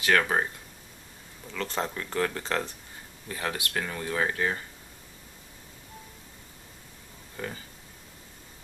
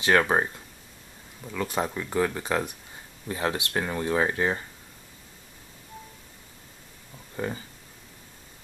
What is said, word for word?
jailbreak. But it looks like we're good because we have the spinning wheel right there. Okay.